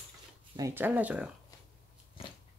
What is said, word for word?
많이 잘라줘요.